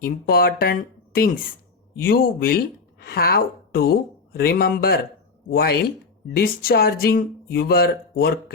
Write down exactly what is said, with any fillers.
important things you will have to remember while discharging your work.